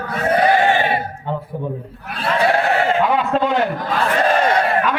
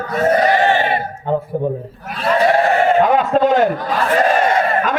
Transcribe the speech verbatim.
আওয়াজ তো বলেন, আওয়াজ তো বলেন।